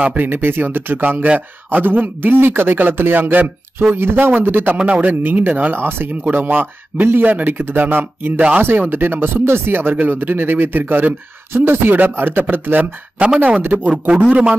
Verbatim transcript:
அப்படின்னு பேசி வந்துட்டு இருக்காங்க. அதுவும் வில்லி கதைக்களத்திலேயாங்க. ஸோ இதுதான் வந்துட்டு தமன்னாவோட நீண்ட நாள் ஆசையும் கூடமா, வில்லியா நடிக்கிறது தானா. இந்த ஆசையை வந்துட்டு நம்ம சுந்தர் சி அவர்கள் வந்துட்டு நிறைவேற்றிருக்காரு. சுந்தர் சியோட அடுத்த படத்துல தமன்னா வந்துட்டு ஒரு கொடூரமான